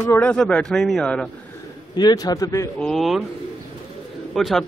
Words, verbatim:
थोड़ा सा बैठना ही नहीं आ रहा। ये छत पे और वो छत